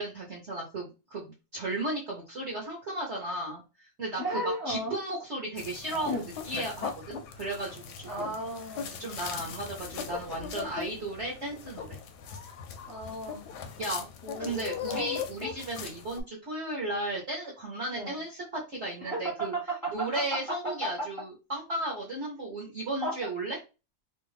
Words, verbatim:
다 괜찮아. 그, 그 젊으니까 목소리가 상큼하잖아. 근데 나 그 막 깊은 목소리 되게 싫어하고 느끼하거든? 그래가지고 좀, 아... 좀 나랑 안 맞아가지고 나는 완전 아이돌의 댄스 노래. 아... 야, 근데 우리 우리 집에서 이번 주 토요일 날 댄스, 광란의 댄스 파티가 있는데 그 노래 선곡이 아주 빵빵하거든? 한번 온, 이번 주에 올래?